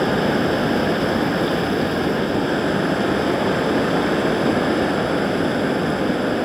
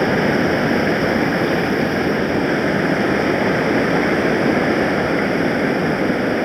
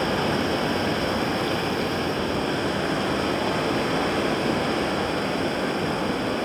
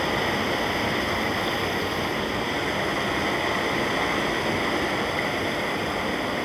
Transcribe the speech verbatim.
(no speech)